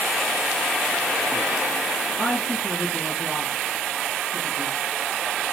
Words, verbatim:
I think original block.